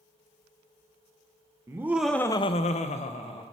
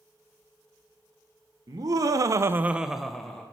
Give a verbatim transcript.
(no speech)